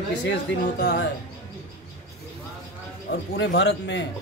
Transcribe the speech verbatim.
विशेष दिन होता है और पूरे भारत में